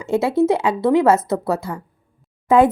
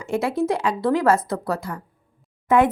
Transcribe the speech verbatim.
এটা কিন্তু একদমই বাস্তব কথা। তাই